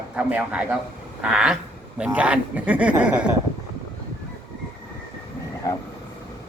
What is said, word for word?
ถ้าแมวหายก็หาเหมือนกันนะครับ